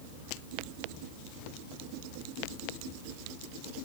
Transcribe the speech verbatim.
(no speech)